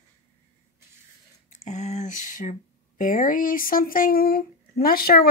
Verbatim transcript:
As for berry something, I'm not sure what